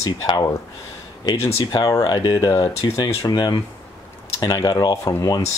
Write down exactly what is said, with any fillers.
Agency Power. Agency Power, I did uh, two things from them, and I got it all from one